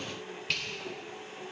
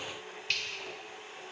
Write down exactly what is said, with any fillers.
(no speech)